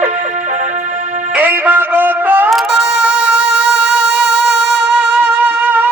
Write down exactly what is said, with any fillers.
এই মাগো